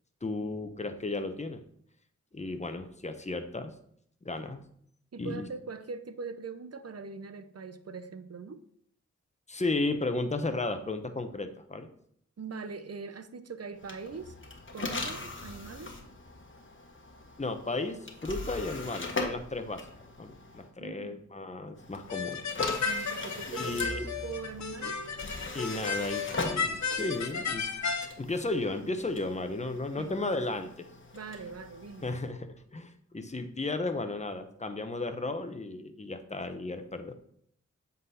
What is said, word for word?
tú crees que ya lo tienes. Y bueno, si aciertas, ganas. Y puedes hacer cualquier tipo de pregunta para adivinar el país, por ejemplo, ¿no? Sí, preguntas cerradas, preguntas concretas, ¿vale? Vale, eh, ¿has dicho que hay país, comida, animales? No, país, fruta y animales, son las tres básicas, ¿vale? Las tres más, más comunes. Y, y nada, y, sí, y- empiezo yo, empiezo yo, Mari, no, no, no te me adelantes. Vale, vale, dime. Y si pierdes, bueno, nada, cambiamos de rol y, y ya está, y eres perdedor.